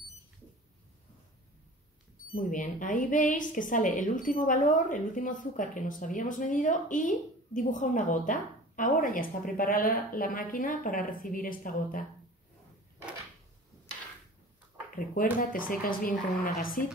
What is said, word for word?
Muy bien, ahí veis que sale el último valor, el último azúcar que nos habíamos medido y dibuja una gota. Ahora ya está preparada la máquina para recibir esta gota. Recuerda, te secas bien con una gasita.